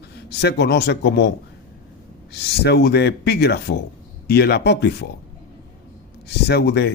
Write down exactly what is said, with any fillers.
se conoce como pseudoepígrafo y el apócrifo. Pseude